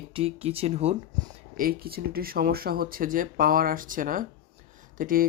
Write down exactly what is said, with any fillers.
একটি kitchen hood. এই kitchen হুডটির সমস্যা হচ্ছে যে পাওয়ার আসছে না, তো এটি